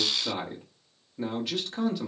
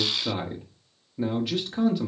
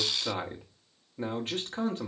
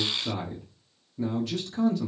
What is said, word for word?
side. Now, just contemplate.